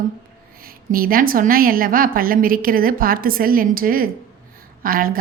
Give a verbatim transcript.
நீதான் சொன்னாய் அல்லவா பள்ளம் இருக்கிறது பார்த்து செல் என்று. ஆனால்